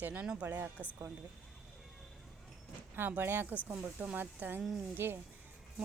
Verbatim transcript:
ಎಲ್ಲನೂ ಬಳೆ ಹಾಕಿಸ್ಕೊಂಡ್ವಿ. ಆ ಬಳೆ ಹಾಕಿಸ್ಕೊಂಡ್ಬಿಟ್ಟು ಮತ್ತು ಹಂಗೆ